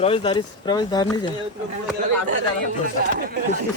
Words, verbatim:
प्रवेशदारी प्रवेशदार नहीं